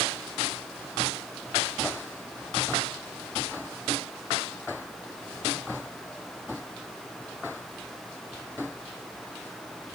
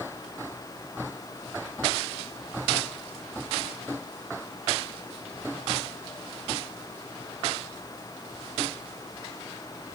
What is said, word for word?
(no speech)